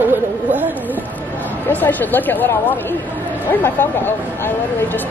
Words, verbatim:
Went away. Guess I should look at what I want to eat. Where'd my phone go? Oh, I literally just